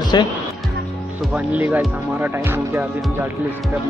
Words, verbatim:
से तो finally guys हमारा टाइम हो गया, अभी हम जाके ले सकते हैं